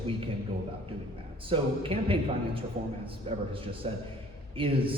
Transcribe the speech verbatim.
we can go about doing that. So campaign finance reform, as Everett has just said, is